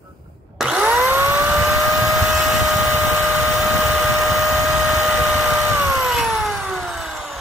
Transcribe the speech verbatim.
(no speech)